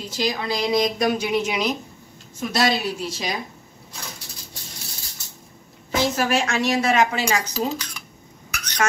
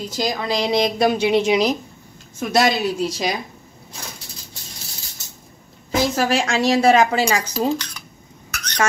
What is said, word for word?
છે અને એને એકદમ ઝીણી ઝીણી સુધારી લીધી છે। ફ્રેન્ડ્સ હવે આની અંદર આપણે નાખશું